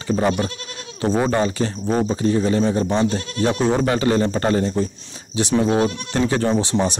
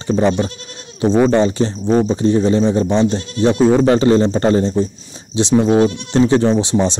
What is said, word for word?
के बराबर, तो वो डाल के वो बकरी के गले में अगर बांध दें, या कोई और बेल्ट ले लें, पटा ले लें कोई, जिसमें वो तिनके जो है वो समा सके।